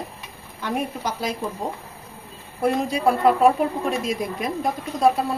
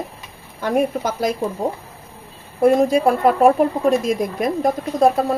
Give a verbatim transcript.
আমি একটু পাতলাই করব, ওই অনুযায়ী কর্নফ্লাওয়ারটা অল্প অল্প করে দিয়ে দেখবেন, যতটুকু দরকার মনে